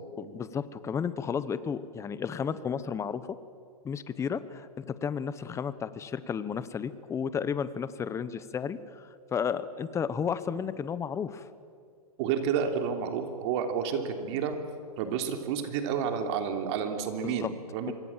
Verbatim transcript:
بالظبط. وكمان انتوا خلاص بقيتوا يعني الخامات في مصر معروفة مش كتيرة، انت بتعمل نفس الخامة بتاعت الشركة المنافسة ليك وتقريبا في نفس الرينج السعري، فانت هو احسن منك ان هو معروف. وغير كده، غير إن هو معروف، هو هو شركه كبيره، فبيصرف فلوس كتير قوي على على على المصممين، بالظبط. تمام.